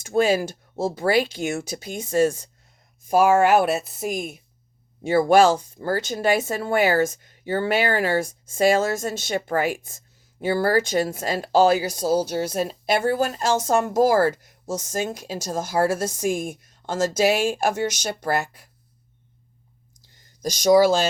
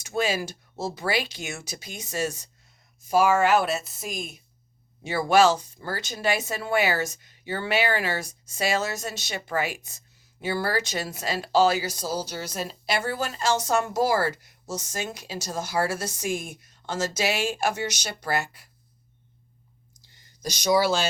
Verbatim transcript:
wind will break you to pieces, far out at sea. Your wealth, merchandise and wares, your mariners, sailors and shipwrights, your merchants and all your soldiers and everyone else on board will sink into the heart of the sea on the day of your shipwreck. The shoreland